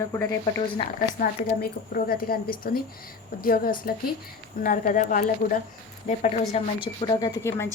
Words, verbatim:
కూడా రేపటి రోజున అకస్మాత్తుగా మీకు పురోగతిగా అనిపిస్తుంది. ఉద్యోగస్తులకి ఉన్నారు కదా, వాళ్ళకు కూడా రేపటి రోజున మంచి పురోగతికి మంచి